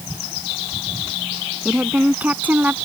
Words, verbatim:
It had been Captain Love